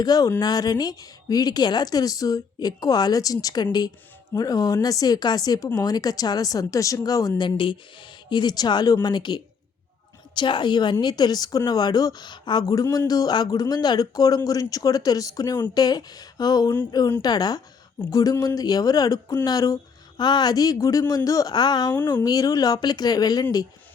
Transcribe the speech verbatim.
గా ఉన్నారని వీడికి ఎలా తెలుసు? ఎక్కువ ఆలోచించకండి. ఉన్నసే కాసేపు మౌనిక చాలా సంతోషంగా ఉందండి. ఇది చాలు మనకి. చా ఇవన్నీ తెలుసుకున్నవాడు ఆ గుడి ముందు ఆ గుడి ముందు అడుక్కోవడం గురించి కూడా తెలుసుకుని ఉంటే ఉంటాడా? గుడి ముందు ఎవరు అడుక్కున్నారు? అది గుడి ముందు. అవును, మీరు లోపలికి వెళ్ళండి.